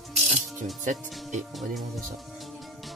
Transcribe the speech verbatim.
un kilomètre sept et on va démonter ça.